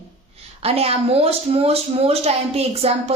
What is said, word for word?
અને આ most most most IMP example